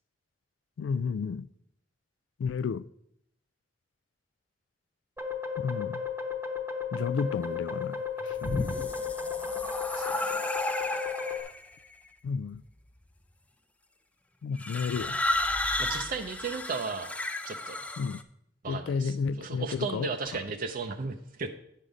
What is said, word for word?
हूँ।寝る。うん。座布団ではないですね。うん。寝る。まあ、実際寝てるかはちょっとうん。わかんないです。絶対ね、ね、お布団では確かに寝てそうなんですけど。